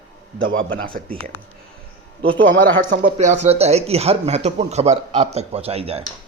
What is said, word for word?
दबाव बना सकती है। दोस्तों, हमारा हर संभव प्रयास रहता है कि हर महत्वपूर्ण खबर आप तक पहुंचाई जाए।